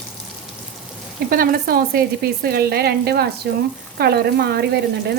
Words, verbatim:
ഇപ്പോൾ നമ്മുടെ സോസേജ് പീസുകളുടെ രണ്ട് വശവും കളറ് മാറി വരുന്നുണ്ട്.